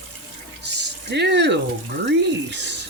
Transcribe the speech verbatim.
Still grease.